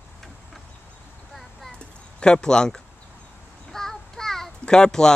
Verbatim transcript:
Kerplunk. Kerplunk.